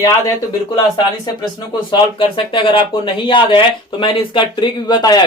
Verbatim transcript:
याद है तो बिल्कुल आसानी से प्रश्नों को सॉल्व कर सकते हैं। अगर आपको नहीं याद है तो मैंने इसका ट्रिक भी बताया।